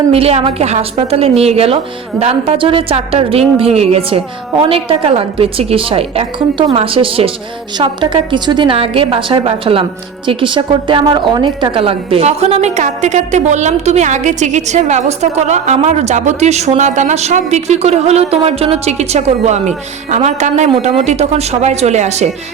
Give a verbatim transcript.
মিলে আমাকে হাসপাতালে নিয়ে গেল। ডান পাজরে চারটা রিং ভেঙে গেছে, অনেক টাকা লাগবে চিকিৎসায়। এখন তো মাসের শেষ, সব টাকা কিছুদিন আগে বাসায় পাঠালাম, চিকিৎসা করতে আমার অনেক টাকা লাগবে। তখন আমি কাঁদতে কাঁদতে বললাম, তুমি আগে চিকিৎসার ব্যবস্থা করো, আমার যাবতীয় সোনা দানা সব বিক্রি করে হলেও তোমার জন্য চিকিৎসা করব আমি। আমার কান্নায় মোটামুটি তখন সবাই চলে আসে।